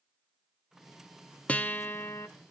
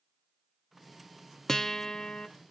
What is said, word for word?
(no speech)